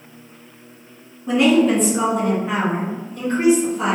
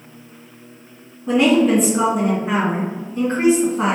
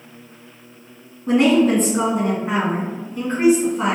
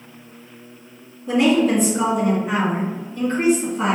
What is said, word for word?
When they had been scalding an hour, increase the fire